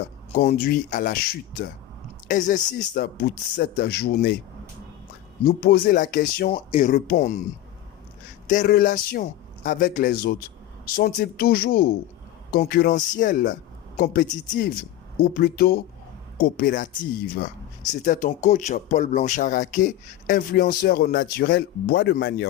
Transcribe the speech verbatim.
conduit à la chute. Exercice pour cette journée. Nous poser la question et répondre. Tes relations avec les autres sont-ils toujours concurrentielles, compétitives ou plutôt coopératives? C'était ton coach Paul Blanchard-Raquet, influenceur au naturel Bois de Manioc.